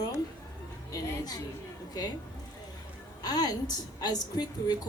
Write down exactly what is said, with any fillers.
energy, okay? And as quick recall